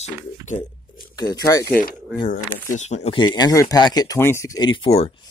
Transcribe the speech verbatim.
Okay, okay, try it. Okay, here, I got this one. Okay, Android packet twenty-six eighty-four.